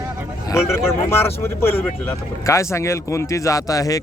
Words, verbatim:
World record महाराष्ट्रामध्ये पहिलेच भेटलेलं आता. काय सांगेल, कोणती जात आहे,